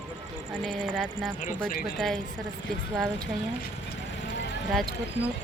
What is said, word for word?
અને રાતના ખૂબ જ બધાય સરસ દેશો આવે છે અહીંયા રાજકોટનું